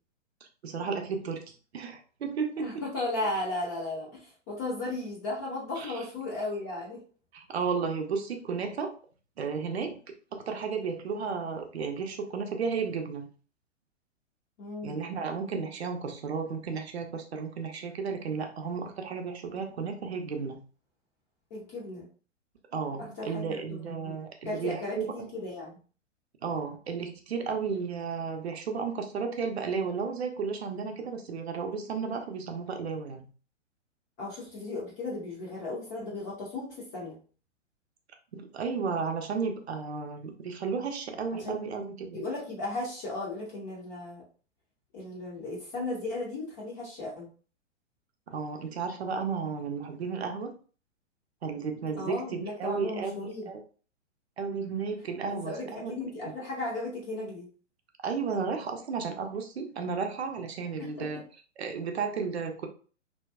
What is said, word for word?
بصراحة الأكل التركي. لا لا لا لا لا، ما تهزريش، ده احنا مطبخنا مشهور قوي يعني. اه والله بصي الكنافة، آه، هناك أكتر حاجة بياكلوها يعني بيحشوا الكنافة بيها هي الجبنة. يعني امم. احنا ممكن نحشيها مكسرات، ممكن نحشيها كاستر، ممكن نحشيها كده، لكن لا، هم أكتر حاجة بيحشوا بيها الكنافة هي الجبنة. الجبنه اه اكتر حاجه اللي, عندهم. اللي كلتي اكلات بيحشوه كتير بقى، كده يعني؟ اه اللي كتير قوي آه، بيحشوه بقى مكسرات هي البقلاوة، اللي هو زي الجلاش عندنا كده، بس بيغرقوه بالسمنة بقى فبيسموه بقلاوة يعني. اه شفت فيديو قبل كده، ده مش بيغرقوه في السنه، ده بيغطسوه في الثانيه. ايوه علشان يبقى بيخلوه هش قوي عشان قوي قوي كده. يقول لك يبقى هش، اه يقول لك ان ال... ال... ال- السمنه الزياده دي بتخليه هش قوي. اه انتي عارفه بقى انا من محبين القهوه، فاللي اه اتمزجت بيه هناك طبعا قوي هم قوي مشهورين. قوي هناك كنت لسه القهوه، اقول لك قهوه اكيد انت تركي. اكتر حاجه عجبتك هناك دي. ايوه انا رايحه اصلا عشان اه بصي انا رايحه علشان ال بتاعه الكنافه